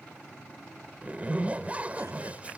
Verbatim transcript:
(no speech)